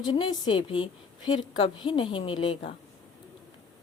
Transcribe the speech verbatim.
खोजने से भी फिर कभी नहीं मिलेगा।